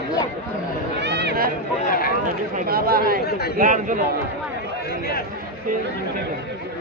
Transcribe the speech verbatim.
Iya.